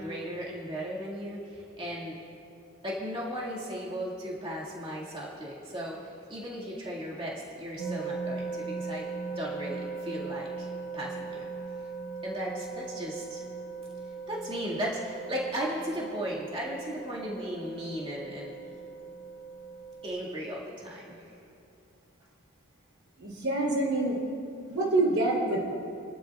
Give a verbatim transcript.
greater and better than you, and like no one is able to pass my subject. So even if you try your best, you're still not going to, because I don't really feel like passing you. And that's that's just that's mean. That's like I don't see the point. I don't see the point in being mean and, and angry all the time. Yes, I mean, what do you get with